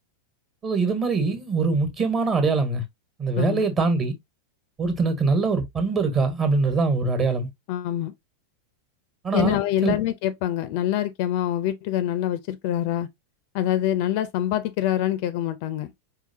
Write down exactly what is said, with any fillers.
ஓ! இது மாரி ஒரு முக்கியமான அடையாளம்ங்க. அந்த ஆமா, வேலைய தாண்டி ஒருத்தனுக்கு நல்ல ஒரு பண்பு இருக்கா? அப்படின்றது தான் ஒரு அடையாளம். ஆமா. ஆனா ஏன்னா சில எல்லாருமே கேட்பாங்க. "நல்லா இருக்கியாம்மா? உன் வீட்டுக்காரர் நல்லா வச்சிருக்கிறாரா?" அதாவது நல்லா சம்பாதிக்கிறாரான்னு கேட்க மாட்டாங்க.